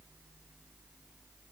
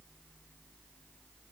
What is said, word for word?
(no speech)